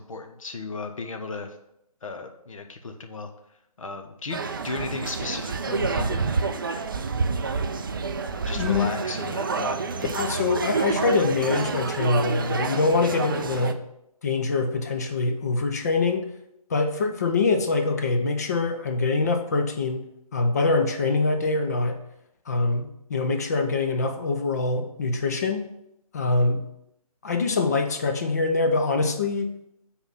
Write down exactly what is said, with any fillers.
important to uh, being able to, uh, you know, keep lifting well. Um, do you do anything specific? Just relax. And, so I, I try to manage my training a little bit. You don't want to get into the danger of potentially overtraining. But for, for me, it's like, okay, make sure I'm getting enough protein, um, whether I'm training that day or not. Um, you know, make sure I'm getting enough overall nutrition. Um, I do some light stretching here and there, but honestly,